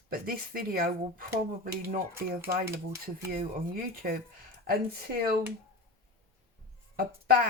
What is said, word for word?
but this video will probably not be available to view on YouTube until about